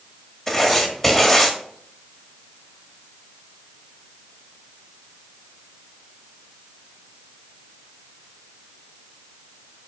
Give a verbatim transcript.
(no speech)